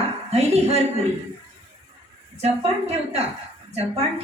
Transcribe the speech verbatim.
धैर्य हर पुरी जपान ठेवता जपान